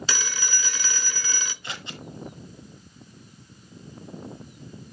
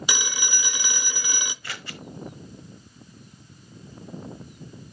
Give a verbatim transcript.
(no speech)